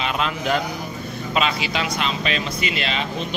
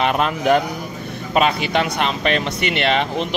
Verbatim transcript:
dan perakitan sampai mesin ya. Untuk